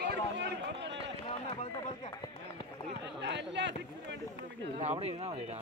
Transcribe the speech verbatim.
അവിടെ ഇരുന്നാ മതി.